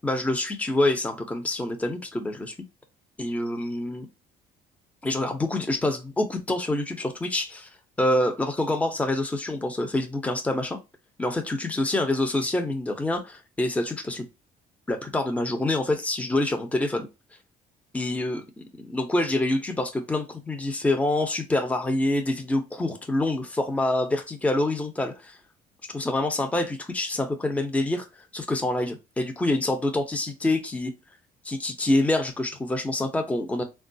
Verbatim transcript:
bah, je le suis, tu vois, et c'est un peu comme si on était amis, parce que bah, je le suis. Et, euh, et je regarde beaucoup, de- je passe beaucoup de temps sur YouTube, sur Twitch. Euh, non, parce qu'encore marre, c'est un réseau social, on pense euh, Facebook, Insta, machin. Mais en fait, YouTube, c'est aussi un réseau social, mine de rien. Et c'est là-dessus que je passe le- la plupart de ma journée, en fait, si je dois aller sur mon téléphone. Et euh, donc ouais, je dirais YouTube parce que plein de contenus différents, super variés, des vidéos courtes, longues, format vertical, horizontal. Je trouve ça vraiment sympa. Et puis Twitch, c'est à peu près le même délire, sauf que c'est en live. Et du coup, il y a une sorte d'authenticité qui, qui, qui, qui émerge que je trouve vachement sympa, qu'on qu'on a